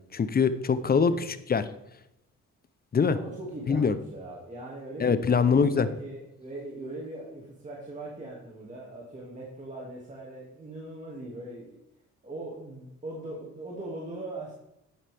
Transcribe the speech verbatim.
Çünkü çok kalabalık küçük yer. Değil mi? Ama çok iyi planlamış Bilmiyorum. ya. Yani öyle Evet, bir planlama güzel. ki ve öyle bir infrastructure var ki yani burada atıyorum metrolar vesaire inanılmaz iyi böyle o o do- o doluluğu